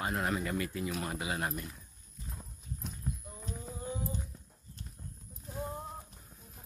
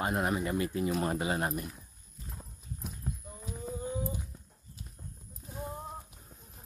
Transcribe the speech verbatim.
Paano namin gamitin yung mga dala namin.